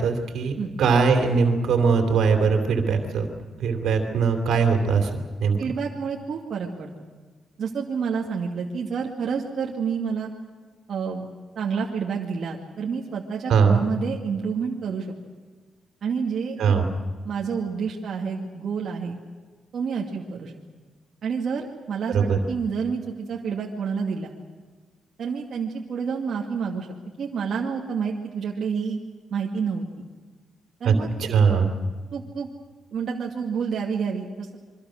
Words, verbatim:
की काय नेमकं महत्त्व आहे बरं फीडबॅकचं? फीडबॅकनं काय होतं असं नेमकं? फीडबॅकमुळे खूप फरक पडतो. जसं तुम्ही मला सांगितलं, की जर खरंच जर तुम्ही मला अ, चांगला फीडबॅक दिलात, तर मी स्वतःच्या हां, कामामध्ये इम्प्रूव्हमेंट करू शकते. आणि जे हां. माझं उद्दिष्ट आहे, गोल आहे, तो मी अचीव्ह करू शकते. आणि जर मला असं वाटतं, बरोबर. की जर मी चुकीचा फीडबॅक कोणाला दिला, तर मी त्यांची पुढे जाऊन माफी मागू शकते, की मला नव्हतं माहीत, की तुझ्याकडे ही माहिती नव्हती. तर मग अच्छा. चूक-चूक म्हणतात ना, चूक भूल द्यावी घ्यावी तसं.